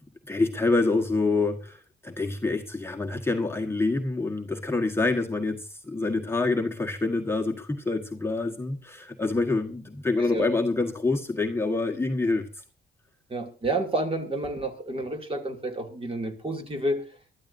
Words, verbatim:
werde ich teilweise auch so da denke ich mir echt so: „Ja, man hat ja nur ein Leben und das kann doch nicht sein, dass man jetzt seine Tage damit verschwendet, da so Trübsal zu blasen.“ Also, manchmal fängt man dann auf einmal an, so ganz groß zu denken, aber irgendwie hilft's. Ja. Ja, und vor allem dann, wenn man nach irgend 'nem Rückschlag dann vielleicht auch wieder 'ne positive